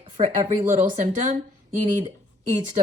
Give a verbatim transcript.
For every little symptom, you need each